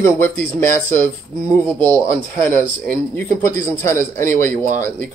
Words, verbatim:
Even with these massive movable antennas, and you can put these antennas any way you want. You